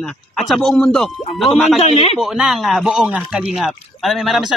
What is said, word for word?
At sa buong mundo na tumatagkilik po ng uh, buong uh, Kalingap. Maraming maraming